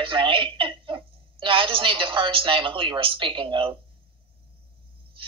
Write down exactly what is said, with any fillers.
name. No, I just need the first name of who you were speaking of.